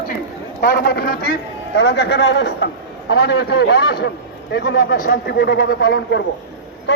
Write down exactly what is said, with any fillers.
কর্মবিরতি এবং এখানে অবস্থান, আমাদের যে অনশন, এগুলো আমরা শান্তিপূর্ণভাবে পালন করব।